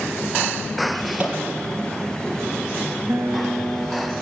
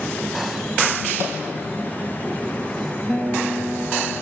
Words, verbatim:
(no speech)